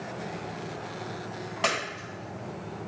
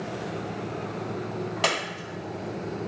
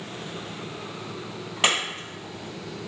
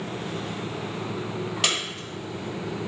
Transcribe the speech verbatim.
(no speech)